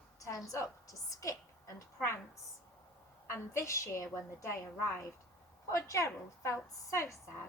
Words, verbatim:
turns up to skip and prance. And this year when the day arrived, poor Gerald felt so sad.